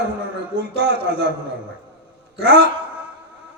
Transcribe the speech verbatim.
होणार नाही, कोणताच आजार होणार नाही. का?